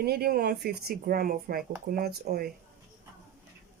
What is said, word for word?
Needing one hundred fifty gram of my coconut oil.